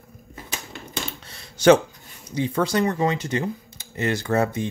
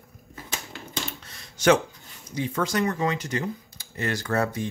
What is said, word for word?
So, the first thing we're going to do is grab the